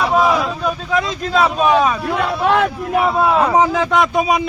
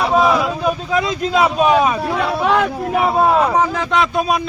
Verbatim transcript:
অধিকারী জিন্দাবাদ। আমার নেতা তোমার